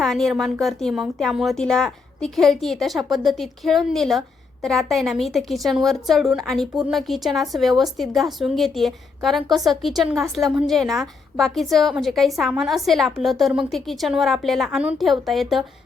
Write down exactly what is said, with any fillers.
निर्माण करते, मग त्यामुळे तिला ती खेळती तशा पद्धतीत खेळून दिलं. तर आता आहे ना मी इथं किचनवर चढून आणि पूर्ण किचन असं व्यवस्थित घासून घेते. कारण कसं किचन घासलं म्हणजे ना बाकीचं म्हणजे काही सामान असेल आपलं तर मग ते किचनवर आपल्याला आणून ठेवता येतं.